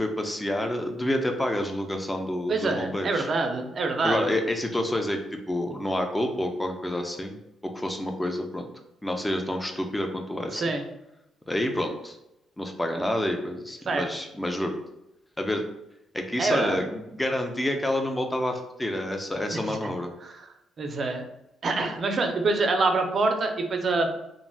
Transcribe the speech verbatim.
foi passear, devia ter pago a deslocação do, pois dos é, bombeiros. É verdade, é verdade. Agora, em situações em que tipo, não há culpa ou qualquer coisa assim, ou que fosse uma coisa, pronto, que não seja tão estúpida quanto essa. Sim. Aí pronto, não se paga nada e coisas assim. Mas, mas juro-te, a ver, é que isso é era, garantia que ela não voltava a repetir essa, essa manobra. Pois é. Mas pronto, depois ela abre a porta e depois a